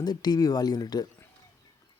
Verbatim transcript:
வந்து டிவி வால் யூனிட்டு.